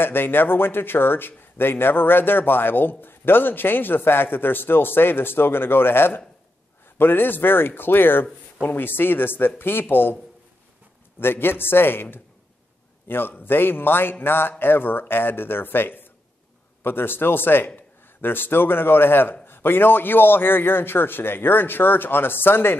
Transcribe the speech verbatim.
They never went to church. They never read their Bible. Doesn't change the fact that they're still saved. They're still going to go to heaven. But it is very clear when we see this that people that get saved, you know, they might not ever add to their faith. But they're still saved. They're still going to go to heaven. But you know what? You all here, you're in church today. You're in church on a Sunday night.